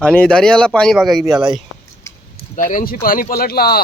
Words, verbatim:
आणि दर्याला पाणी बघा किती आलाय. दर्यांशी पाणी पलटला.